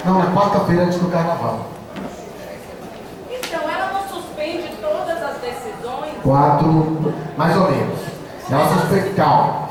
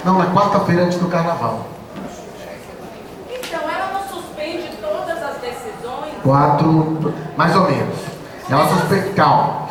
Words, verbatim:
Não, é quarta-feira antes do carnaval. Então ela não suspende todas as decisões? Quatro, mais ou menos. Ela suspende, calma.